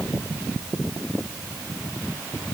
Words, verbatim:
(no speech)